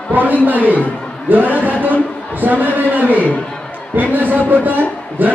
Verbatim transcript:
Polling Nabi, Johanna Khatun, Samai Nabi, Timnas supporter.